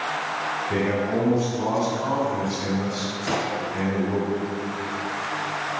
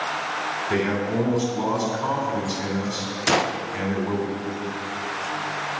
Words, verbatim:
They have almost lost confidence in us, and it will